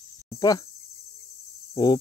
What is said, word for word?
Opa! Opa!